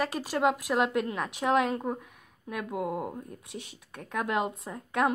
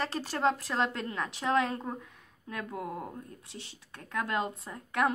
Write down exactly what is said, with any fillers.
Taky třeba přilepit na čelenku nebo ji přišít ke kabelce, kam